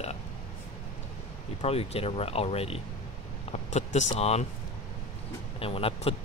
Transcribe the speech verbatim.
that. You probably get it already. I put this on, and when I put